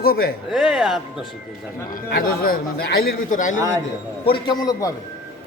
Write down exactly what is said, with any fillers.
কবে এই আট দশ আট দশ মানে আইলের ভিতরে আইলের মধ্যে পরীক্ষামূলক ভাবে